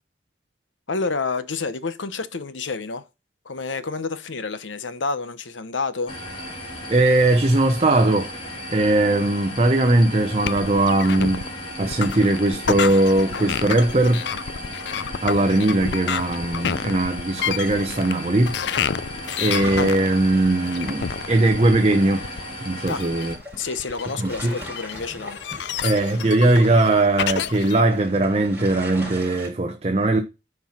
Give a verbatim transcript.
Allora, Giuseppe, di quel concerto che mi dicevi, no? Come come è andato a finire alla fine? Sei andato, non ci sei andato? E ci sono stato, ehm, praticamente sono andato a, a sentire questo, questo rapper all'Arenile, che è una, una- è una discoteca che sta a Napoli, ehm, ed è Gue Pequeno, non so Ah, se sì, sì, lo se conosco, lo conosci. ascolto pure, mi piace tanto. Eh, devo dire la verità che il live è veramente, veramente forte. Non è